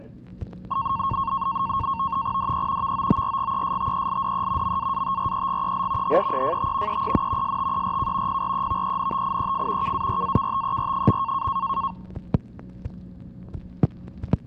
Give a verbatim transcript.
Yes, Ed. Thank you. How did she do that?